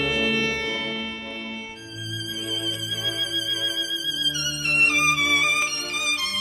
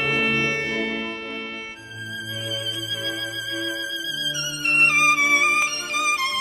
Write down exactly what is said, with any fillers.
(no speech)